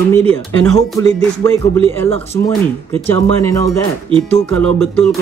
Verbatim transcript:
media. And hopefully this way kau boleh elak semua ni, kecaman and all that. Itu kalau betul